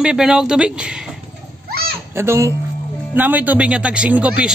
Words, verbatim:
Pinawag tubig. Itong namoy tubig nga tag five piso.